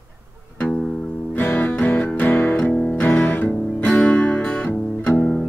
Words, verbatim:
(no speech)